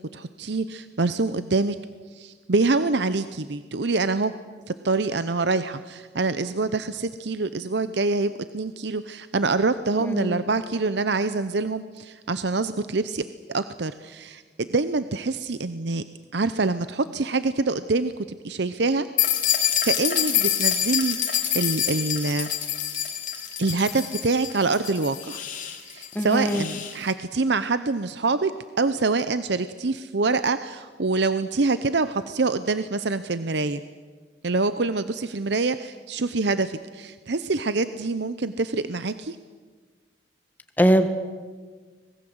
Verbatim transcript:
وتحطيه مرسوم قدامك بيهون عليكي، بتقولي انا اهو في الطريق، انا اهو رايحه، انا الاسبوع داخل ست كيلو، الاسبوع الجاي هيبقوا اتنين كيلو، انا قربت اهو من الاربعة كيلو اللي انا عايزه انزلهم عشان اظبط لبسي اكتر. دايما تحسي ان عارفه لما تحطي حاجه كده قدامك وتبقي شايفاها كانك بتنزلي ال ال الهدف بتاعك على ارض الواقع، سواء حكيتيه مع حد من اصحابك او سواء شاركتيه في ورقه ولونتيها كده وحطيتيها قدامك مثلا في المرايه، اللي هو كل ما تبصي في المرايه تشوفي هدفك. تحسي الحاجات دي ممكن تفرق معاكي؟ أه